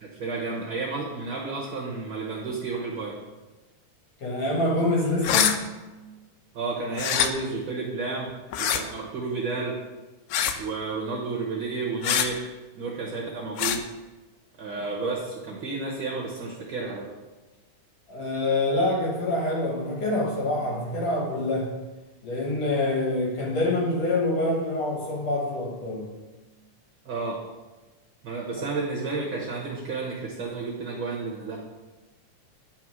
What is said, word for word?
كانت فرقه جامده ايام من قبل اصلا ما ليفاندوسكي يروح البايرن. كان ايامها جوميز لسه. اه كان ايامها جوميز وفيليب لام وارتورو فيدال ورونالدو وريبيري ونوير. نوير كان ساعتها موجود. آه بس كان في ناس ياما بس مش فاكرها. آه لا كانت فرقه حلوه فاكرها بصراحه فاكرها كلها لان كان دايما ريال وبايرن بيلعبوا قصاد بعض في الابطال. اه بس انا بالنسبه لي ما كانش عندي مشكله ان كريستيانو يجيب فينا جوان، لا